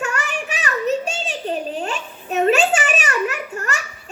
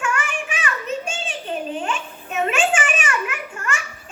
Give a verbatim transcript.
तर एका अविद्येने केले एवढे सारे अनर्थ